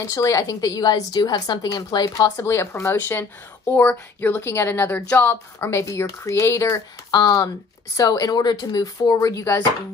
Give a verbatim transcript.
Eventually, I think that you guys do have something in play, possibly a promotion, or you're looking at another job, or maybe you're a creator. Um, so in order to move forward, you guys